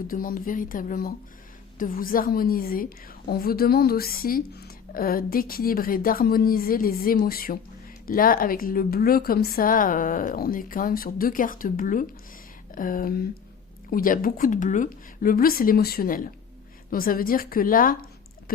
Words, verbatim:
vous demande véritablement de vous harmoniser. On vous demande aussi euh, d'équilibrer, d'harmoniser les émotions. Là, avec le bleu comme ça, euh, on est quand même sur deux cartes bleues, euh, où il y a beaucoup de bleu. Le bleu, c'est l'émotionnel. Donc ça veut dire que là,